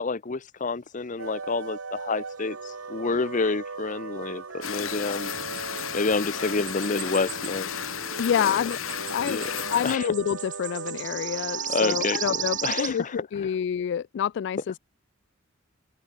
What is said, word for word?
Like, Wisconsin and, like, all the the high states were very friendly, but maybe I'm maybe I'm just thinking of the Midwest now. Yeah, I'm I I'm in a Yeah. little different of an area, so Okay, I don't cool. know. People here could be not the nicest